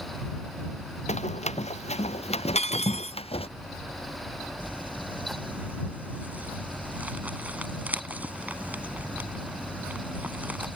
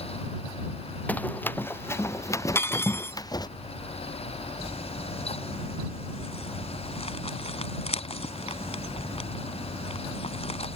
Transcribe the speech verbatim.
(no speech)